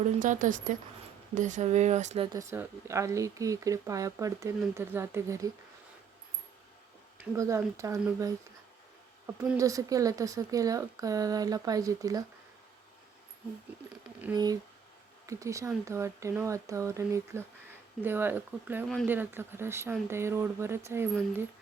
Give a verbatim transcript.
पडून जात असते. जसं वेळ असला तसं आली की इकडे पाया पडते, नंतर जाते घरी. बघा आमच्या अनुभव, आपण जसं केलं तसं केलं करायला पाहिजे तिला. आणि किती शांत वाटते ना वातावरण इथलं. देवा कुठल्याही मंदिरातलं खरंच शांत आहे. रोडवरच आहे मंदिर.